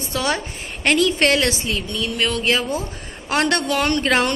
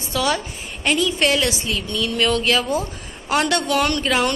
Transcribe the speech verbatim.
और and he fail asleep, नींद में हो गया वो। On the warm ground